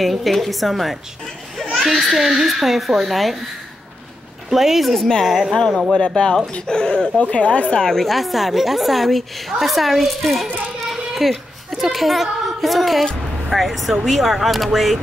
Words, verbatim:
Thank you so much. Kingston, he's playing Fortnite. Blaze is mad. I don't know what about. Okay, I'm sorry. I'm sorry. I'm sorry. I'm sorry. Here. Here. It's okay. It's okay. All right, so we are on the way